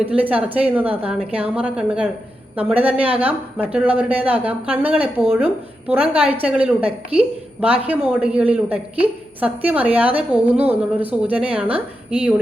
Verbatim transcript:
വീട്ടിൽ ചർച്ച ചെയ്യുന്നത് അതാണ്. ക്യാമറ കണ്ണുകൾ നമ്മുടെ തന്നെ ആകാം, മറ്റുള്ളവരുടേതാകാം. കണ്ണുകൾ എപ്പോഴും പുറം കാഴ്ചകളിൽ ഉടക്കി, ബാഹ്യമോടികളിൽ ഉടക്കി സത്യമറിയാതെ പോകുന്നു എന്നുള്ളൊരു സൂചനയാണ് ഈ യൂണിറ്റ്